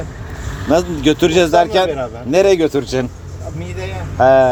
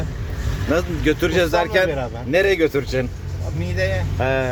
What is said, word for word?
Nasıl götüreceğiz derken nereye götüreceksin? Mideye. He.